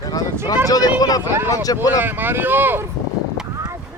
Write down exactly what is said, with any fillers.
Francia di buona, Francia buona. Mario!